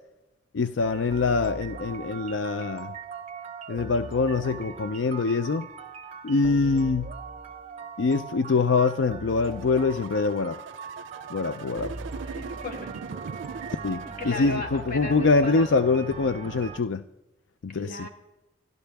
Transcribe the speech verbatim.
y estaban en la, en, en, en la, en el balcón, no sé, como comiendo y eso, y, y, es, y tú bajabas, por ejemplo, al vuelo y siempre había guarapo, guarapo, guarapo. Sí. Y sí, como, como que a la gente le gustaba obviamente comer mucha lechuga, entonces sí.